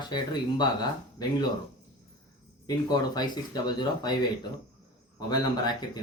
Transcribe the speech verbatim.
Theatre ಹಿಂಭಾಗ, Bengaluru. Pin code five six double zero five eight. Mobile number ಹಾಕಿರ್ತೀನಿ.